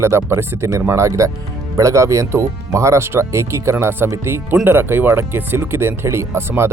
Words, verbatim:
ಇಲ್ಲದ ಪರಿಸ್ಥಿತಿ ನಿರ್ಮಾಣ ಆಗಿದೆ. ಬೆಳಗಾವಿಯಂತೂ ಮಹಾರಾಷ್ಟ್ರ ಏಕೀಕರಣ ಸಮಿತಿ ಪುಂಡರ ಕೈವಾಡಕ್ಕೆ ಸಿಲುಕಿದೆ ಅಂತ ಹೇಳಿ ಅಸಮಾಧಾನ